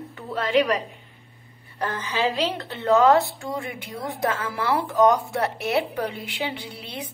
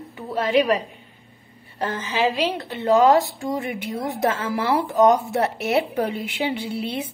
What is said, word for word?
to a river. Uh, having laws to reduce the amount of the air pollution released